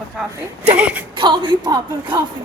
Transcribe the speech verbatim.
Coffee? Call me Papa Coffee.